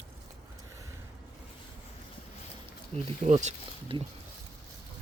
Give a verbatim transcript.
এদিকেও আছে।